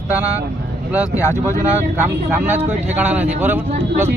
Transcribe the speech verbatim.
રસ્તાના પ્લસ કે આજુબાજુના ગામ ગામના જ કોઈ ઠેકાણા નથી બરાબર. પ્લસ